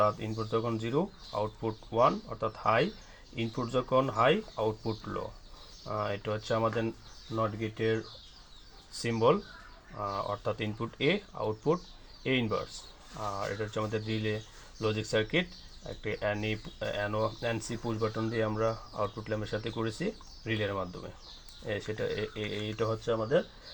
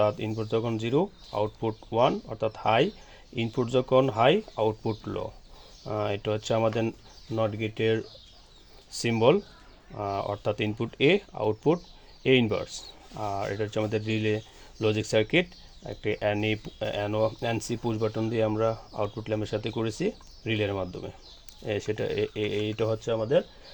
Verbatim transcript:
অর্থাৎ ইনপুট যখন zero output one অর্থাৎ হাই, ইনপুট যখন হাই আউটপুট লো। এটা হচ্ছে আমাদের নট গেটের সিম্বল, অর্থাৎ input A output A inverse. আর এটা হচ্ছে আমাদের রিলে লজিক সার্কিট, একটি এনই এনও এনসি পুশ বাটন দিয়ে আমরা আউটপুট ল্যাম্পের সাথে করেছি রিলের মাধ্যমে। সেটা এইটা হচ্ছে আমাদের